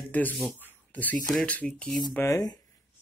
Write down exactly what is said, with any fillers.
This book, The Secrets We Keep by